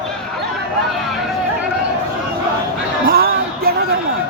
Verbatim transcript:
ভাই দেখা যায় না।